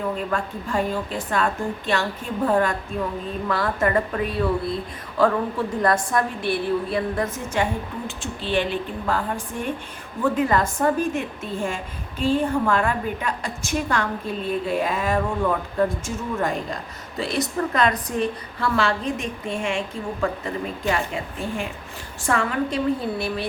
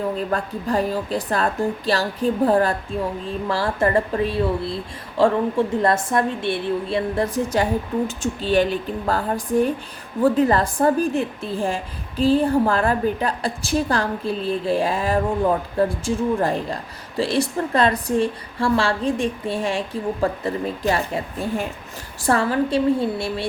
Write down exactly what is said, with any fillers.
होंगे बाकी भाइयों के साथ, उनकी आंखें भर आती होंगी, माँ तड़प रही होगी और उनको दिलासा भी दे रही होगी। अंदर से चाहे टूट चुकी है लेकिन बाहर से वो दिलासा भी देती है कि हमारा बेटा अच्छे काम के लिए गया है और वो लौट कर ज़रूर आएगा। तो इस प्रकार से हम आगे देखते हैं कि वो पत्र में क्या कहते हैं। सावन के महीने में